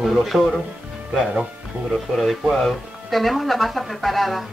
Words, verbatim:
Un grosor, claro, un grosor adecuado. Tenemos la masa preparada.